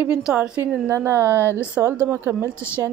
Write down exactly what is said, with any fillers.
انتوا عارفين ان انا لسه والده ما كملتش يعني